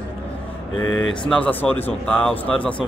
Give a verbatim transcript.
É, sinalização horizontal, sinalização